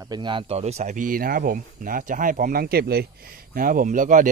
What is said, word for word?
เป็นงานต่อด้วยสาย พี อี นะครับผมนะจะให้พร้อมล้างเก็บเลยนะครับผมแล้วก็